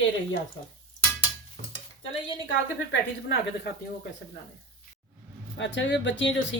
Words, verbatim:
ये रही है आजकल। चले ये निकाल के फिर पैटीज बना के दिखाती हूँ वो कैसे बनाने। अच्छा ये बच्चियाँ जो